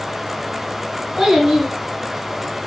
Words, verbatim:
Olha ali.